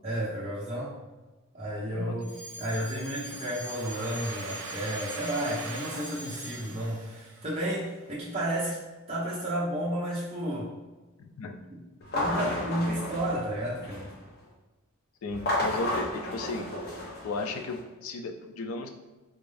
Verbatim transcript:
É, pegou a visão? Aí É muito. eu, aí eu tenho medo de ficar enrolando até, sei lá, é que eu não sei se eu consigo, não. Também é que parece que tá pra estourar a bomba, mas tipo, nunca, nunca estoura, tá ligado, cara? Sim, mas ok, e, tipo assim, tu acha que se, digamos